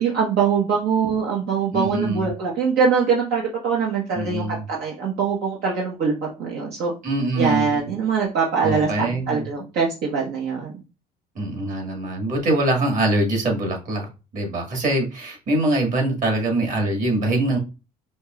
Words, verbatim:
Yung ang bango-bango, ang bango-bango ng Mm. bulaklak, yung gano'n, gano'n talaga totoo naman talaga yung Mm. kanta na yun, ang bango-bango talaga ng bulaklak na yun. So, Mm. yan, yun ang mga nagpapaalala sa'kin Okey. talaga nung festival na yun. Mm, nga naman. Buti wala kang allergy sa bulaklak, 'di ba? Kasi may mga iba na talagang may allergy, yung bahing ng